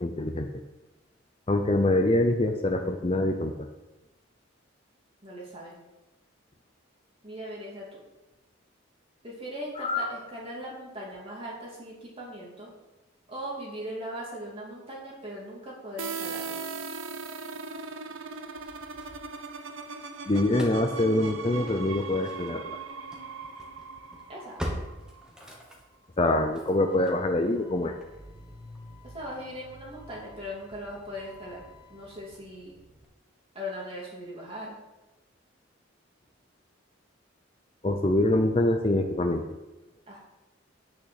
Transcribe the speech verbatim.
inteligente. Aunque la mayoría eligió ser afortunada y tonta. No le saben. Mira, a ver esa tú. ¿Prefieres escapa- escalar la montaña más alta sin equipamiento o vivir en la base de una montaña pero nunca poder escalarla? Vivir en la base de una montaña pero nunca poder escalarla. Esa. O sea, ¿cómo me puedes bajar de ahí o cómo es? O sea, vas a vivir en una montaña pero nunca la vas a poder escalar. No sé si habrá una manera de subir y bajar. O subir una montaña sin equipamiento. Ah,